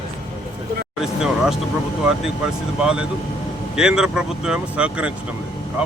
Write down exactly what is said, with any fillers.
రాష్ట్ర ప్రభుత్వ ఆర్థిక పరిస్థితి బాగాలేదు, కేంద్ర ప్రభుత్వం ఏమో సహకరించడం లేదు.